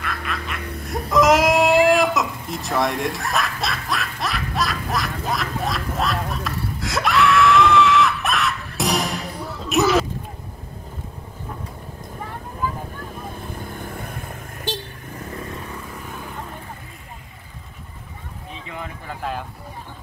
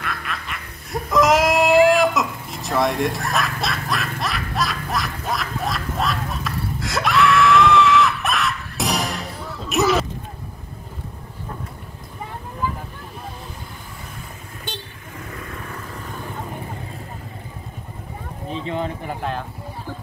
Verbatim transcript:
Oh, he tried it. Video ano ko lang tayo.